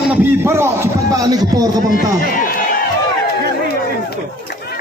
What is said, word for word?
Mapi baro, kita ba ni ko por ka bangta.